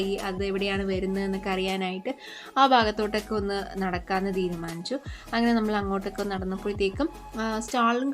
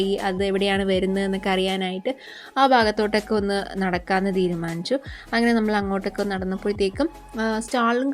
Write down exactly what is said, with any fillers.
അത് എവിടെയാണ് വരുന്നതെന്നൊക്കെ അറിയാനായിട്ട് ആ ഭാഗത്തോട്ടൊക്കെ ഒന്ന് നടക്കാമെന്ന് തീരുമാനിച്ചു. അങ്ങനെ നമ്മൾ അങ്ങോട്ടൊക്കെ നടന്നപ്പോഴത്തേക്കും സ്റ്റാളും